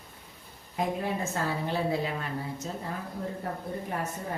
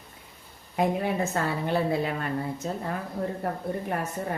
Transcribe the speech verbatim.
അതിന് വേണ്ട സാധനങ്ങൾ എന്തെല്ലാം വേണമെന്ന് വെച്ചാൽ ഞാൻ ഒരു കപ്പ് ഒരു ഗ്ലാസ്